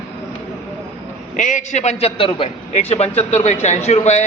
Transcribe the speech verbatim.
एकशे पंच्याहत्तर रुपये एकशे पंच्याहत्तर रुपये एकशे ऐंशी रुपये